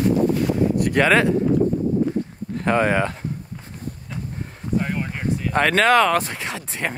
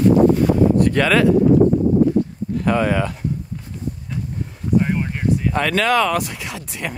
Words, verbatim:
Did you get it? Hell yeah. Sorry, you weren't here to see it. I know. I was like, God damn it.